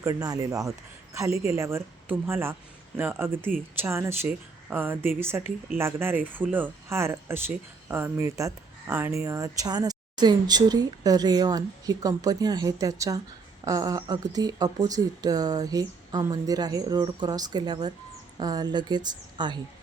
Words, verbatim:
कडनं आलेलो आहोत. खाली गेल्यावर तुम्हाला अगदी छान असे देवीसाठी लागणारे फुलं हार असे मिळतात. आणि छान सेंचुरी रेयॉन ही कंपनी आहे, त्याच्या अगदी अपोजिट हे मंदिर आहे. रोड क्रॉस केल्यावर लगेच आहे.